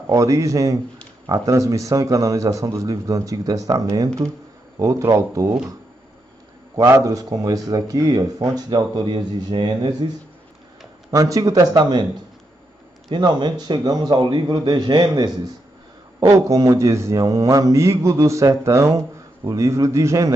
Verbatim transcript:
a origem, a transmissão e canonização dos livros do Antigo Testamento, outro autor. Quadros como esses aqui, ó, fontes de autoria de Gênesis. Antigo Testamento. Finalmente chegamos ao livro de Gênesis, ou como dizia um amigo do sertão, o livro de Genésio.